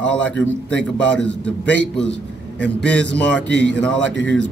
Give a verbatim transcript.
All I can think about is the vapors and Biz Markie, and all I can hear is